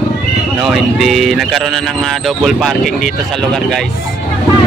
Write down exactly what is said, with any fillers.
No, hindi nagkaroon na ng uh, double parking dito sa lugar guys.